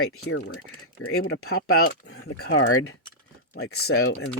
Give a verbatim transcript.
right here where you're able to pop out the card like so, and